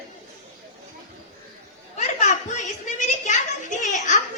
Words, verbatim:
पर बापू, इसमें मेरी क्या गलती है? आप